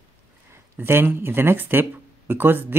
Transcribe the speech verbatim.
Then in the next step, because this